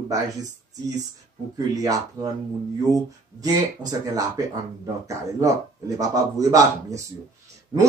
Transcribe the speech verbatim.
ba justice pour que les apprendre moun yo gen on certain la paix en dans carré là les papa vous battre bien sûr nous